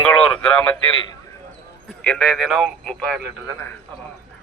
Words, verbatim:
பெங்களூர் கிராமத்தில் இன்றைய தினம் முப்பதாயிரம் லிட்டர் தானே